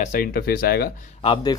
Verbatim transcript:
ऐसा इंटरफेस आएगा। आप देख